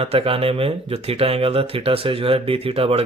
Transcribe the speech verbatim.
तक आने में जो थीटा एंगल था, थीटा से जो है डी थीटा बढ़